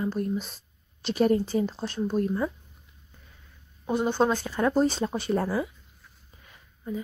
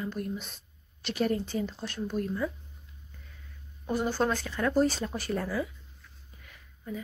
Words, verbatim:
bo'yimiz jigaring tengdi qo'shim bo'yiman. O'zini formasiga qarab bu ishlar qo'shiladi. Mana